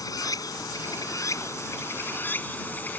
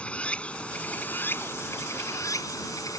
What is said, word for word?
(no speech)